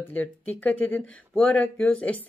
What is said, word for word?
Dikkat edin. Bu ara göz estetimi